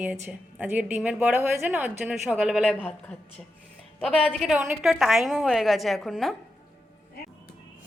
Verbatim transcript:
নিয়েছে আজকে ডিমের বড়া হয়েছে না, ওর জন্য সকালবেলায় ভাত খাচ্ছে। তবে আজকে অনেকটা টাইমও হয়ে গেছে এখন, না